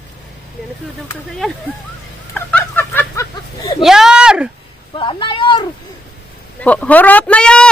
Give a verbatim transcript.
Yan, nasunod ka sa yan. Yor! Paano na, Yor? Hurot na, Yor!